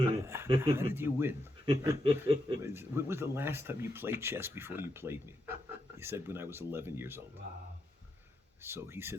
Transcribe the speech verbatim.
How did you win? When was the last time you played chess before you played me? He said, when I was eleven years old. Wow. So he said,